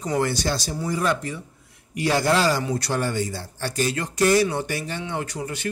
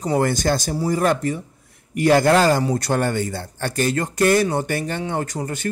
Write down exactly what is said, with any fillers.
como ven, se hace muy rápido y agrada mucho a la deidad. Aquellos que no tengan a Ochun recibido